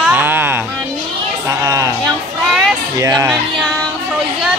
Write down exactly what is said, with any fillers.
ah. manis, ah. yang fresh, yeah. jangan yang frozen